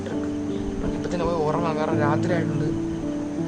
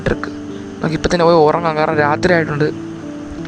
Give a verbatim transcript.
Trick നമുക്ക് ഇപ്പം തന്നെ പോയി ഉറങ്ങാം, കാരണം രാത്രി ആയിട്ടുണ്ട്.